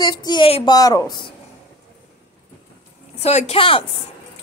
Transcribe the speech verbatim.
fifty-eight bottles. So it counts.